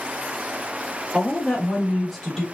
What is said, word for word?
All that one needs to do